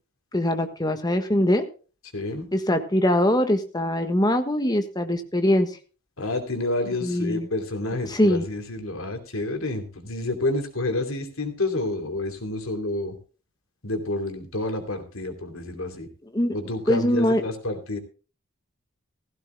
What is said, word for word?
pues a la que vas a defender. Sí. Está el tirador, está el mago y está la experiencia. Ah, tiene varios eh, Y personajes, por así sí, decirlo. Ah, chévere. Pues, ¿sí se pueden escoger así distintos o, o es uno solo de por el- toda la partida, por decirlo así? mm, ¿O tú pues cambias en ma- las partidas?